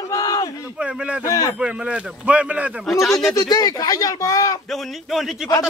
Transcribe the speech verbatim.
Boy, me let them. Boy, me let them. Boy, me let them. No, no, no, no, no. Don't, don't, don't.